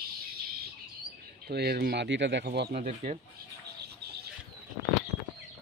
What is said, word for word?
তো এর মাদিটা দেখাবো আপনাদেরকে।